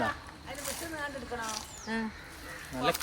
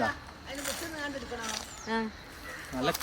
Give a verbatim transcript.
നല്ല